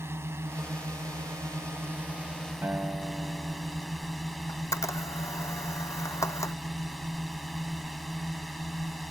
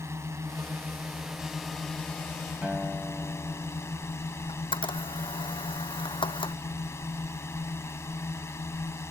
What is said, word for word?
(no speech)